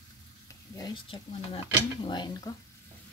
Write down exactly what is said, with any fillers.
Guys, check muna natin. Hiwain ko.